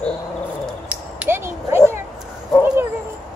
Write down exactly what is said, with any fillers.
Benny, right here. Right here, baby.